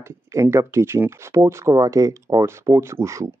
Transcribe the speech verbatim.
end up teaching sports karate or sports wushu.